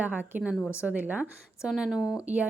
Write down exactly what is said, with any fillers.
ಹಾಕಿ ನಾನು ಒರೆಸೋದಿಲ್ಲ. ಸೊ ನಾನು